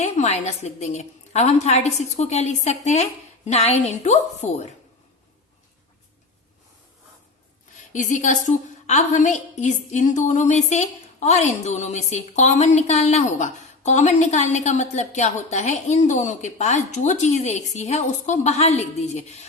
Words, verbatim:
Minus लिख देंगे। अब हम थर्टी सिक्स को क्या लिख सकते हैं, nine into four equals to. अब हमें इस इन दोनों में से और इन दोनों में से कॉमन निकालना होगा। कॉमन निकालने का मतलब क्या होता है, इन दोनों के पास जो चीज एक सी है उसको बाहर लिख दीजिए।